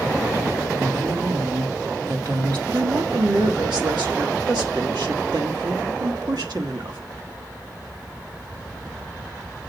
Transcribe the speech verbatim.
But I'm not nervous lest your husband should think you haven't pushed him enough.